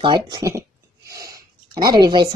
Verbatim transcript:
thought. Another device